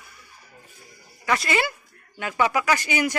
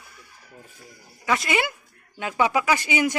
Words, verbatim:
Cash in? Nagpapa-cash in siya.